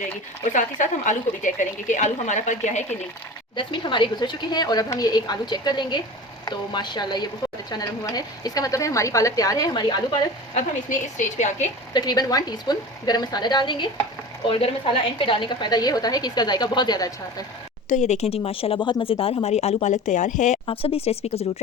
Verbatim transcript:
जाएगी। और साथ ही साथ हम आलू को भी चेक करेंगे कि आलू हमारा पक गया है कि नहीं। दस मिनट हमारे गुजर चुके हैं और अब हम ये एक आलू चेक कर लेंगे। तो माशाल्लाह ये बहुत अच्छा नरम हुआ है। इसका मतलब है हमारी पालक तैयार है, हमारी आलू पालक। अब हम इसमें इस स्टेज पे आके तकरीबन वन टीस्पून गरम मसाला डाल देंगे। और गरम मसाला एंड पे डालने का फ़ायदा ये होता है कि इसका जायका बहुत ज़्यादा अच्छा आता है। तो ये देखें जी माशाल्लाह बहुत मज़ेदार हमारी आलू पालक तैयार है। आप सब इस रेसिपी को ज़रूर